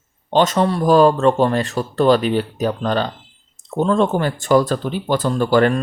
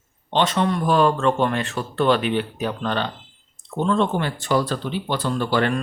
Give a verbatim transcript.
অসম্ভব রকমের সত্যবাদী ব্যক্তি আপনারা, কোনো রকমের ছলচাতুরি পছন্দ করেন না।